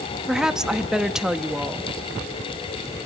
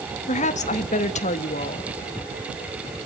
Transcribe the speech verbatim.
Perhaps I had better tell you all.